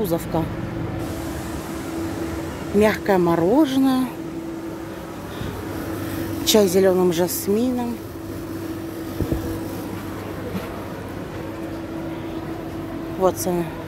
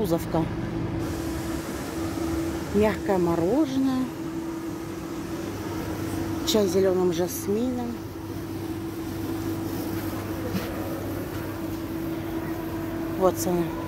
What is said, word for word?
Тузовка. Мягкое мороженое. Чай с зеленым жасмином. Вот цена.